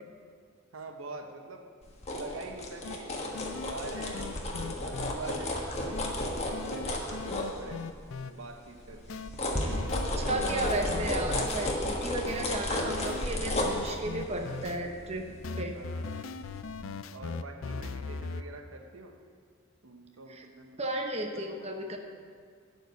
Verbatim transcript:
हाँ बहुत, मतलब लगाई बातचीत करके। उसका क्या वैसे ड्यूटी वगैरह जाना मतलब कि इतने मुश्किल पड़ता है ट्रिप पे। और बाकी मेडिटेशन वगैरह करती हो तो? कर लेती हूँ कभी कभी।